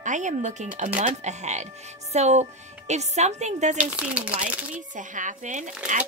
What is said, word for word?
I am looking a month ahead. So if something doesn't seem likely to happen at